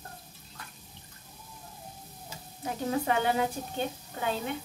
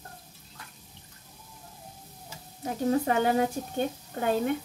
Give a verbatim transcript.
ताकि मसाला ना चिपके कढ़ाई में।